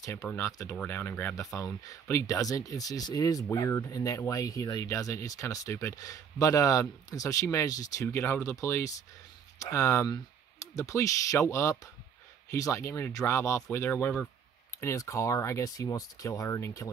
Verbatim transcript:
temper, knock the door down and grab the phone, but he doesn't. It's just, it is weird in that way he, that he doesn't. It's kind of stupid. But, um, and so she manages to get a hold of the police. Um, the police show up. He's like getting ready to drive off with her or whatever in his car. I guess he wants to kill her and then kill